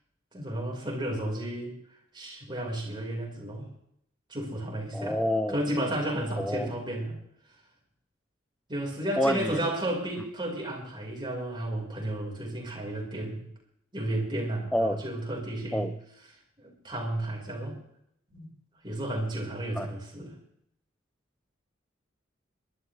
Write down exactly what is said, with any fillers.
这种分热的时候去为他们许个愿这样子咯，祝福他们一下。哦。可基本上就很少见照片了。有时要见面都是要特地特地安排一下咯。然后我朋友最近开一个店，榴莲店啊，哦就特地去探望他一下咯。也是很久才会有这样的事。